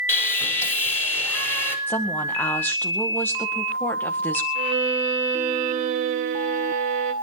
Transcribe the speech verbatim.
Someone asked what was the purport of this